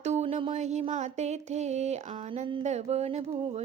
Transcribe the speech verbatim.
तून महिमा तेथे आनंद वन भुवनी.